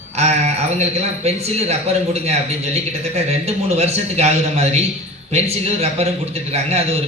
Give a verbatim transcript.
அவங்களுக்கெல்லாம் பென்சிலும் ரப்பரும் கொடுங்க அப்படின்னு சொல்லி கிட்டத்தட்ட ரெண்டு மூணு வருஷத்துக்கு ஆகுற மாதிரி பென்சிலும் ரப்பரும் கொடுத்துருக்குறாங்க. அது ஒரு